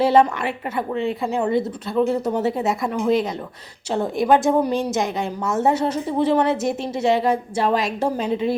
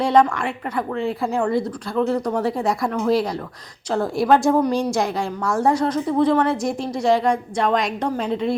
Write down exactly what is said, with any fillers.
এলাম আরেকটা ঠাকুরের এখানে, অলরেডি দুটো ঠাকুর কিন্তু তোমাদেরকে দেখানো হয়ে গেল। চলো এবার যাব মেন জায়গায়। মালদা সরস্বতী পুজো মানে যে তিনটে জায়গা যাওয়া একদম ম্যান্ডেটরি